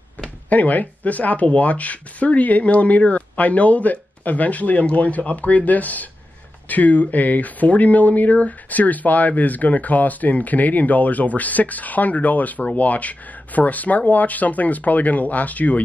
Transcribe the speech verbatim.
Anyway, this Apple Watch, thirty-eight millimeter. I know that eventually I'm going to upgrade this to a forty millimeter. Series five is going to cost in Canadian dollars over six hundred dollars for a watch. For a smartwatch, something that's probably going to last you a